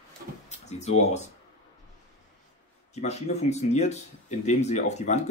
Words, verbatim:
Sieht so aus. Die Maschine funktioniert, indem sie auf die Wand